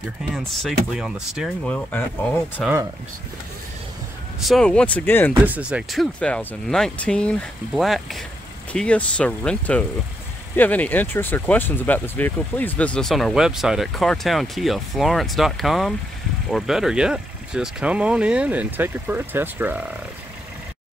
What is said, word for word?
your hands safely on the steering wheel at all times. So once again, this is a two thousand nineteen black Kia Sorento. If you have any interest or questions about this vehicle, please visit us on our website at cartown kia florence dot com, or better yet, just come on in and take it for a test drive.